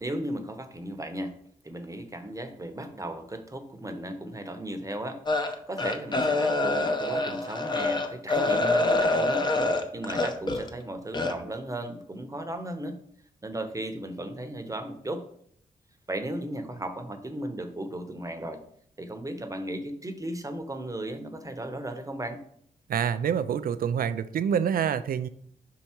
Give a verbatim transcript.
Nếu như mà có phát hiện như vậy nha, thì mình nghĩ cái cảm giác về bắt đầu và kết thúc của mình á, cũng thay đổi nhiều theo á. Có thể là mình sẽ áp dụng vào cái quá trình sống nè, cái trải nghiệm nó đơn giản hơn, nhưng mà chắc cũng sẽ thấy mọi thứ rộng lớn hơn, cũng khó đoán hơn nữa. Nên đôi khi thì mình vẫn thấy hơi choáng một chút. Vậy nếu những nhà khoa học á, họ chứng minh được vũ trụ tuần hoàn rồi, thì không biết là bạn nghĩ cái triết lý sống của con người á, nó có thay đổi rõ rệt hay không bạn? À, nếu mà vũ trụ tuần hoàn được chứng minh á ha, thì